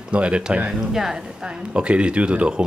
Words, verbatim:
No, at that time? Yeah, I know. Yeah, at that time. Okay, it's due to yeah. the home